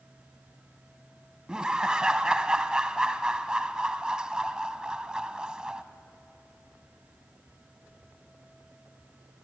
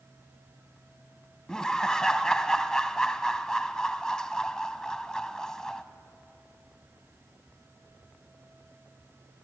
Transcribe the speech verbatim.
(no speech)